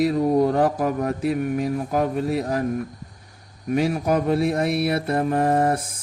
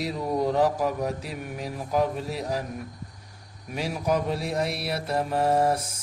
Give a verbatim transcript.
رقبة من قبل أن من قبل أن يتماس